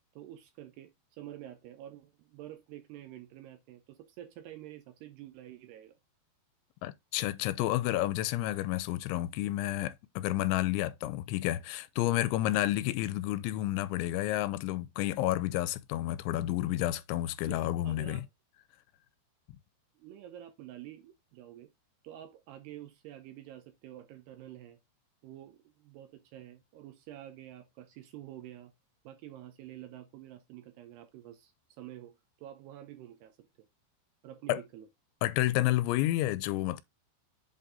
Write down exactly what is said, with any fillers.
तो उस करके समर में आते हैं, और बर्फ देखने विंटर में आते हैं। तो सबसे अच्छा टाइम मेरे हिसाब से जुलाई ही रहेगा। अच्छा अच्छा, तो अगर अब जैसे मैं अगर मैं सोच रहा हूँ कि मैं अगर मनाली आता हूँ, ठीक है, तो मेरे को मनाली के इर्द गिर्द ही घूमना पड़ेगा, या मतलब कहीं और भी जा सकता हूँ, मैं थोड़ा दूर भी जा सकता हूँ उसके अलावा घूमने अगर कहीं? आप नहीं, अगर आप मनाली जाओगे तो आप आगे, उससे आगे भी जा सकते हो। अटल टनल है, वो बहुत अच्छा है। और उससे आगे आपका सिसु हो गया। बाकी वहाँ से लेह लद्दाख को भी रास्ता निकलता है, अगर आपके पास समय हो तो आप वहाँ भी घूम के आ सकते हो, और अपनी अ- व्हीकल हो। अटल टनल वही है जो मतलब